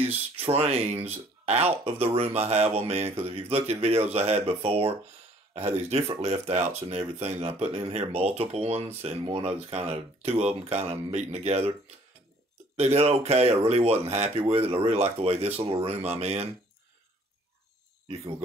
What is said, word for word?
these trains out of the room I have them in, because if you've looked at videos I had before, I had these different lift outs and everything, and I'm putting in here multiple ones, and one of them's kind of, two of them kind of meeting together. They did okay. I really wasn't happy with it. I really like the way this little room I'm in. You can